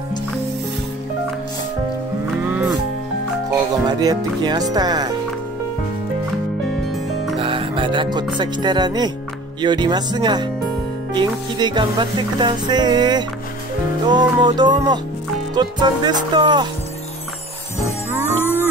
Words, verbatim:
ここまでやってきました。まあまだこっち来たらね寄りますが、元気で頑張ってください。どうもどうもごっつぁんですと。